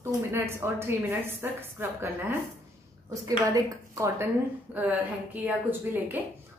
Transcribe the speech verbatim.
Two minutes और three minutes तक scrub करना है। उसके बाद एक कॉटन हैंकी या कुछ भी लेके